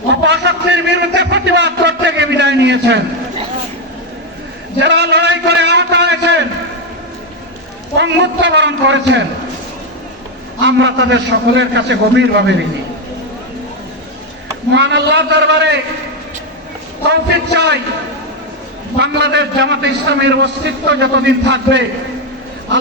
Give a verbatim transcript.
অপশক্তির বিরুদ্ধে প্রতিবাদ করতে গিয়ে বিদায় নিয়েছেন। যারা লড়াই করে আহত হয়েছেন, মৃত্যুবরণ করেছেন, আমরা তাদের সকলের কাছে গভীরভাবে ঋণী। মহান আল্লাহর দরবারে তৌফিক চাই, বাংলাদেশ জামাতে ইসলামের অস্তিত্ব যতদিন থাকবে